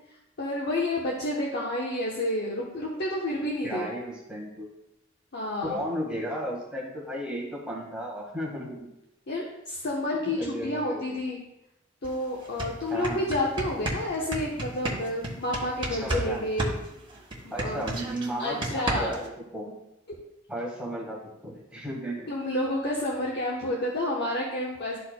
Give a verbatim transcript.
पर वही है, बच्चे थे कहाँ ही ऐसे रुक रुकते तो फिर भी नहीं क्या थे। ही उस टाइम तो कौन हाँ रुकेगा उस टाइम तो भाई, यही तो फन था। यार, समर की गलियों छुट्टियां में होती घूम। थी तो अ, तुम लोग भी हाँ। जाते होगे ना ऐसे, मतलब अ, मामा के घर अच्छा चलेंगे। अच्छा, अ, मामा के अच्छा, यहाँ पे जाते थे तो हर समर जाते थे। तुम लोगों का समर कैंप होता था, हमारा कैंप